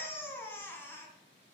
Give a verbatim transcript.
(no speech)